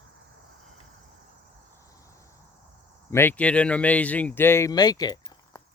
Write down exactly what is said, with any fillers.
Make it an amazing day. Make it.